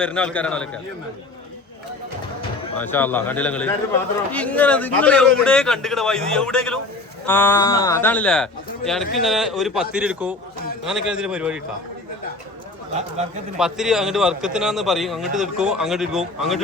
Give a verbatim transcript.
വരുന്ന ആൾക്കാരാണ് അവരൊക്കെ. മാഷാ അല്ലാഹ്. കണ്ടില്ല നിങ്ങള് ഇങ്ങനെ നിങ്ങൾ എവിടെ കണ്ടിക്കണ വൈദ്യുതി എവിടെയെങ്കിലും? ആ അതാണല്ലേ, എനിക്ക് ഇങ്ങനെ ഒരു പത്തിരി എടുക്കും അങ്ങനെയൊക്കെയാണ് ഇതിന്റെ പരിപാടി. ഇട്ടാ പത്തിരി അങ്ങോട്ട് വർക്കത്തിനാന്ന് പറയും, അങ്ങോട്ട് എടുക്കും അങ്ങോട്ട് എടുക്കും അങ്ങോട്ട്